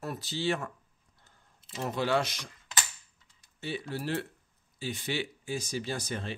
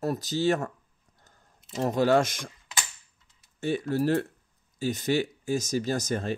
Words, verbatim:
on tire, on relâche et le nœud est fait et c'est bien serré.